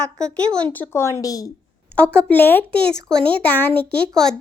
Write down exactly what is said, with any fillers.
పక్కకి ఉంచుకోండి. ఒక ప్లేట్ తీసుకుని దానికి కొద్ది